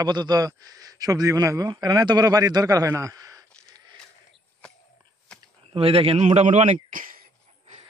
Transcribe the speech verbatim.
আপাতত সবজি বানাবো, কারণ এত বড় বাড়ির দরকার হয় না। তো ভাই দেখেন মোটামুটি অনেক